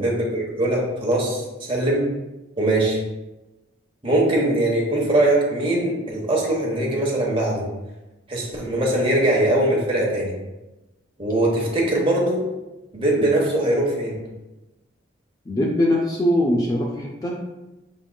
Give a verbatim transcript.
بيقول لك خلاص سلم وماشي. ممكن يعني يكون في رأيك مين الأصلح إنه يجي مثلا بعده، بحيث إنه مثلا يرجع يقوم الفرقة تاني، وتفتكر برضه بيب نفسه هيروح فين؟ بيب نفسه مش هيروح في حتة.